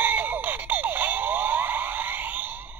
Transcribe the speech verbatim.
(no speech)